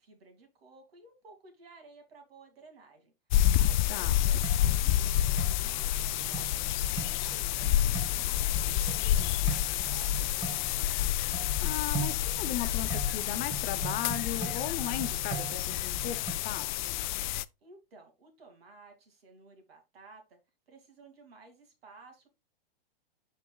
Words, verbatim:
fibra de coco e um pouco de areia para boa drenagem. Tá. Ah, mas tem alguma planta que dá mais trabalho ou não é indicada para ter um pouco de espaço? Então, o tomate, cenoura e batata precisam de mais espaço